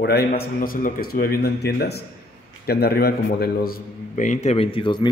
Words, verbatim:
Por ahí más o menos es lo que estuve viendo en tiendas, que anda arriba como de los veinte, veintidós mil.